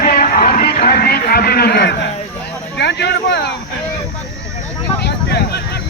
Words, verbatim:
हार्दिक हार्दिक अभिनंदन.